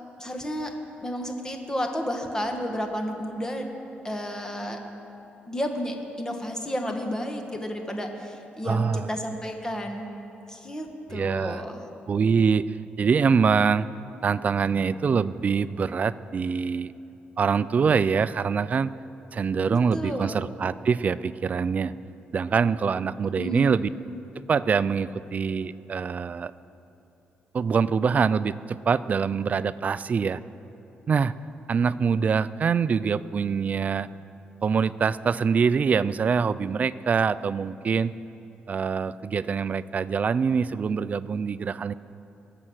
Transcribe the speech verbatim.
seharusnya memang seperti itu atau bahkan beberapa anak muda, eee, dia punya inovasi yang lebih baik gitu daripada yang Ah. kita sampaikan, gitu. Iya. Wih, jadi emang tantangannya itu lebih berat di orang tua ya, karena kan cenderung lebih Betul, konservatif ya pikirannya. Sedangkan kalau anak muda ini mhm, lebih cepat ya mengikuti, eee, oh bukan perubahan, lebih cepat dalam beradaptasi ya. Nah, anak muda kan juga punya komunitas tersendiri ya, misalnya hobi mereka atau mungkin, eee, kegiatan yang mereka jalani nih sebelum bergabung di gerakan